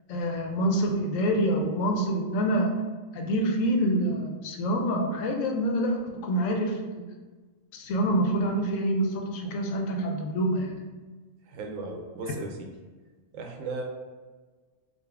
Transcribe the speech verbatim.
منصب اداري او منصب ان انا ادير فيه الصيانه او حاجه، ان انا لا اكون عارف الصيانه المفروض اعمل فيها ايه بالظبط. عشان كده سالتك على الدبلومه يعني. حلو قوي. بص يا سيدي، احنا